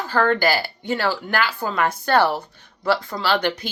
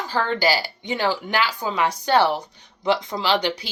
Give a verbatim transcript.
heard that, you know, not for myself, but from other people.